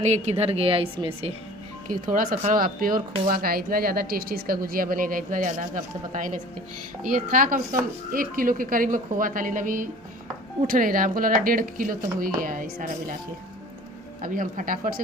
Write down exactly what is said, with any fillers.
ये किधर गया इसमें से कि थोड़ा सा था प्योर खोवा का, इतना ज़्यादा टेस्टी इसका गुजिया बनेगा, इतना ज़्यादा आपसे बता ही नहीं सकते। ये था कम से कम एक किलो के करीब में खोवा था, लेकिन अभी उठ नहीं रहा, हमको लगा डेढ़ किलो तो हो ही गया है सारा मिला के। अभी हम फटाफट से